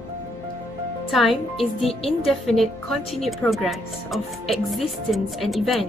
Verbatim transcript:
Time is the indefinite continued progress of existence and events.